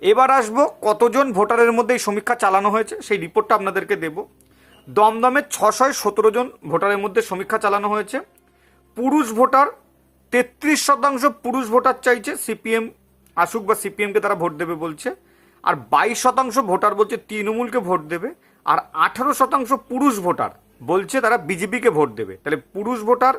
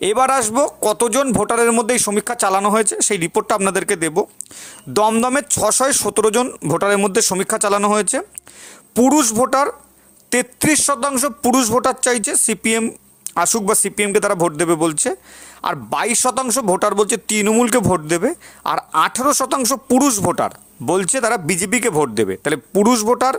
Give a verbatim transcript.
এবার আসবো কতজন ভোটারের মধ্যে এই সমীক্ষা চালানো হয়েছে সেই রিপোর্টটা আপনাদেরকে দেব। দমদমে ছশো সতেরো জন ভোটারের মধ্যে সমীক্ষা চালানো হয়েছে। পুরুষ ভোটার তেত্রিশ শতাংশ পুরুষ ভোটার চাইছে সিপিএম আসুক বা সিপিএমকে তারা ভোট দেবে বলছে, আর বাইশ শতাংশ ভোটার বলছে তৃণমূলকে ভোট দেবে, আর আঠেরো শতাংশ পুরুষ ভোটার বলছে তারা বিজেপিকে ভোট দেবে। তাহলে পুরুষ ভোটার